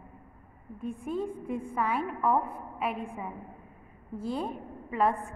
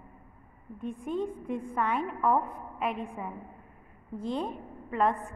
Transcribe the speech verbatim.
This is the sign of addition. ये plus